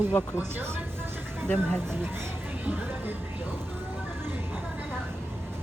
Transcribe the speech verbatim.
Вокруг. Йдемо геть звідси.